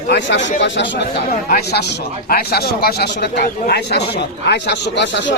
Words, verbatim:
আয় সাতশো কয় সাতশো টাকা, আয় সাতশো, আয় সাতশো কয় সাতশো টাকা, আয় সাতশো, আয় সাতশো কয় সাতশো